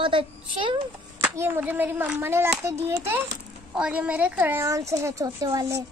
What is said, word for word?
बहुत अच्छे, ये मुझे मेरी मम्मा ने लाके दिए थे और ये मेरे क्रेयॉन्स है छोटे वाले।